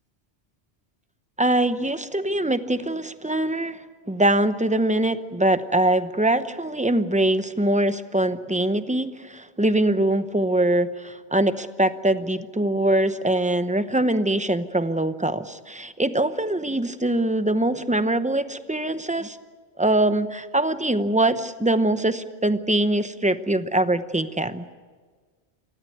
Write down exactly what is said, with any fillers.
I used to be a meticulous planner, down to the minute, but I've gradually embraced more spontaneity, leaving room for unexpected detours and recommendation from locals. It often leads to the most memorable experiences. Um, how about you? What's the most spontaneous trip you've ever taken?